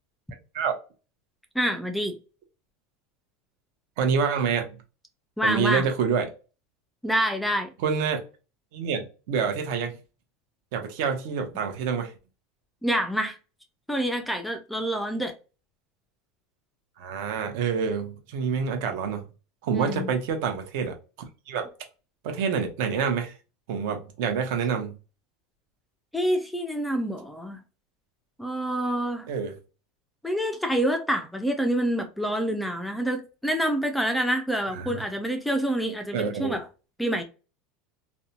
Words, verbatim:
อ้าวอ่าสวัสดีวันนี้ว่างไหมอ่ะผมมีเรื่องว่างว่างจะคุยด้วยได้ได้คุณเนี่ยนี่เนี่ยเบื่อประเทศไทยยังอยากไปเที่ยวที่แบบต่างประเทศบ้างไหมอยากนะช่วงนี้อากาศก็ร้อนๆด้วยอ่าเออเออช่วงนี้แม่งอากาศร้อนเนาะผมว่าอืมจะไปเที่ยวต่างประเทศอ่ะคุณมีแบบประเทศไหนไหนแนะนำไหมผมแบบอยากได้คำแนะนพี่ที่แนะนำบอเออำเออไม่แน่ใจว่าต่างประเทศตอนนี้มันแบบร้อนหรือหนาวนะจะแนะนำไปก่อนแล้วกันนะเผื่อแบบคุณอาจจะไม่ได้เที่ยวช่วงนี้อาจจะเป็นช่วงแบบอ่า ปีใหม่